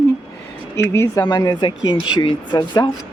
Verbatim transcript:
І віза мене закінчується завтра.